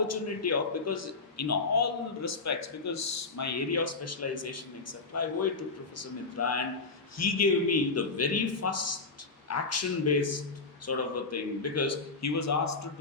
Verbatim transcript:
opportunity of, because in all respects, because my area of specialization, et cetera, I owe it to Professor Mitra, and he gave me the very first action-based sort of a thing, because he was asked to